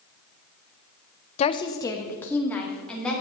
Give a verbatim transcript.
Darcy stared at the keen knife and then